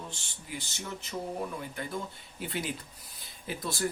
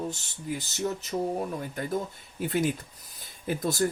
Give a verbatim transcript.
dieciocho, noventa y dos, infinito. Entonces